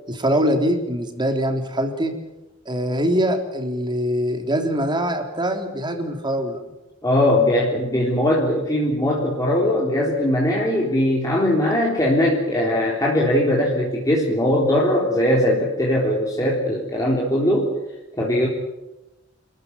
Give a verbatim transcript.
الفراولة دي بالنسبة لي يعني في حالتي آه، هي اللي جهاز المناعة بتاعي بيهاجم الفراولة. اه بي- بالمواد، في مواد في الفراوله جهازك المناعي بيتعامل معاها كانك آه، حاجه غريبه دخلت الجسم، مواد ضاره زيها زي البكتيريا، فيروسات، الكلام ده كله. فبي